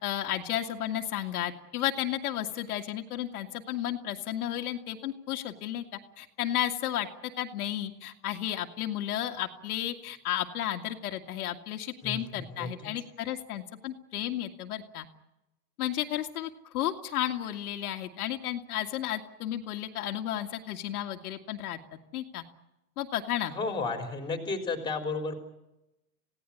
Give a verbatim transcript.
अ, आजी-आजोबांना सांगा किंवा त्यांना त्या वस्तू द्या, जेणेकरून त्यांचं पण मन प्रसन्न होईल आणि ते पण खुश होतील, नाही का? त्यांना असं वाटतं का नाही आहे, आपली मुलं आपले आ आपला आदर करत आहे, आपल्याशी प्रेम हं, करत आहेत आणि नक्कीच. खरंच त्यांचं पण प्रेम येतं बरं का. म्हणजे खरंच तुम्ही खूप छान बोललेले आहेत आणि त्यां अजून आज तुम्ही बोलले का अनुभवांचा खजिना वगैरे पण राहतात, नाही का? मग बघा ना हो, हो. आणि नक्कीच त्याबरोबर